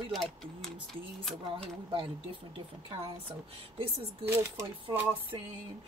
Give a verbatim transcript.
We like to use these around here. We buy the different, different kinds. So this is good for flossing,